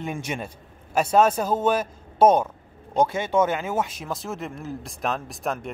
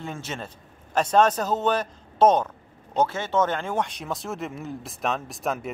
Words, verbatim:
من جنت، اساسه هو طور، اوكي، طور يعني وحشي مصيود من البستان، بستان